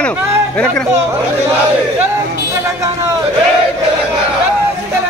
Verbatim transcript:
Telangana